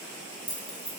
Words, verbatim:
(no speech)